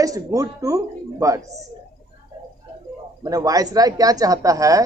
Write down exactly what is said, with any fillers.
good to birds। मैंने viceroy क्या चाहता है